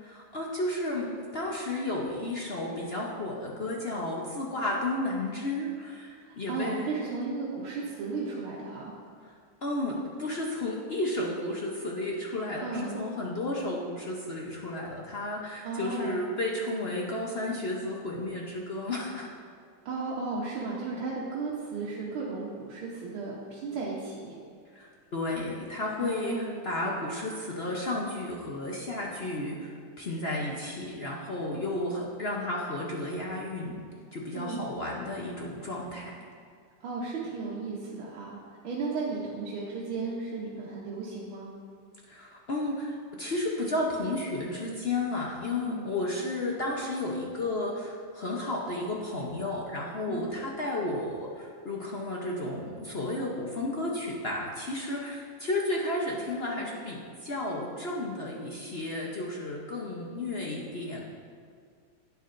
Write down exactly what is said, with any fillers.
呃，就是当时有一首比较火的歌叫《自挂东南枝》，也哦，那被是从那个古诗词里出来的哈。嗯，不是从一首古诗词里出来的，是从嗯。很多首古诗词里出来的，它就是哦。被称为高三学子毁灭之歌嘛。哦哦，是吗？就是它的歌词是各种古诗词的拼在一起。对，它会哦。把古诗词的上句和下句拼在一起，然后又和让它合辙押韵，就比较好嗯。玩的一种状态。哦，是挺有意思的哈。诶，那在你同学之间是你们很流行吗？嗯，其实不叫同学之间嘛，因为我是当时有一个很好的一个朋友，然后嗯。他带我入坑了这种所谓的古风歌曲吧。其实其实最开始听的还是比较正的一些，就是更虐一点